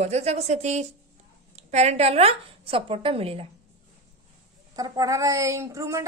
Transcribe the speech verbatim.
जब से पेरेंटाल सपोर्ट मिलला तार पढ़ार इम्प्रूवमेंट